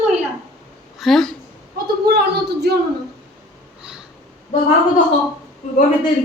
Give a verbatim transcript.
মহিলা হ্যাঁ কত পুরো অন্য তো জীবন না বাবা কত গর্ভে